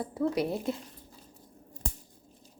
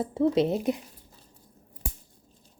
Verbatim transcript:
a tubig.